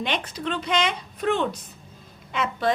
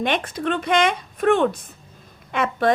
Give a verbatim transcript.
next group है fruits, Apple,